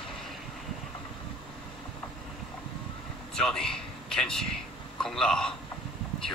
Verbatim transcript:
Johnny, Kenshi, Kung Lao.